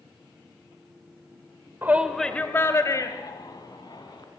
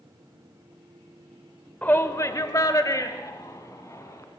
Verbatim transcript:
All the humanities